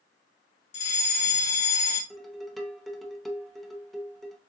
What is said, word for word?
(no speech)